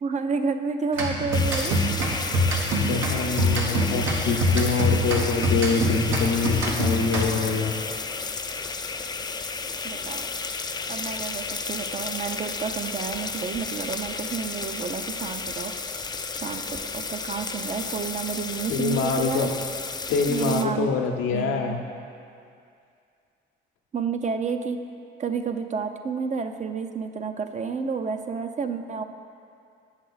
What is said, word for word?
हमारे घर में क्या बातें हो रही है? बताओ, अब मैं क्या कर सकती हूँ? बताओ, मैंने तो इतना समझाया नहीं कि भाई मत करो, मैं तो नहीं नहीं बोला कि शांत रहो शांत रहो। अब तक कहाँ सुन रहा है कोई ना, मेरी नींद तेरी माँ को तेरी माँ को कर दिया है। मम्मी कह रही है कि कभी कभी तो आती हूँ मैं इधर, फिर भी इसमें इतना कर रहे हैं लोग ऐसे वैसे। अब मैं